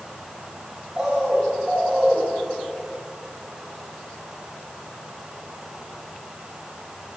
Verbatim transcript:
(no speech)